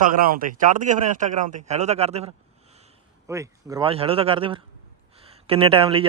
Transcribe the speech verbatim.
Instagram ਤੇ ਚੜ੍ਹ ਦਈਏ ਫਿਰ ਇੰਸਟਾਗ੍ਰਾਮ ਤੇ ਹੈਲੋ ਤਾਂ ਕਰਦੇ ਫਿਰ ਓਏ ਗੁਰਬਾਜ ਹੈਲੋ ਤਾਂ ਕਰਦੇ ਫਿਰ ਕਿੰਨੇ ਟਾਈਮ ਲਈ